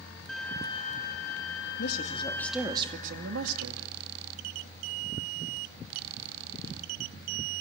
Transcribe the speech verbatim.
Missus is upstairs fixing the mustard.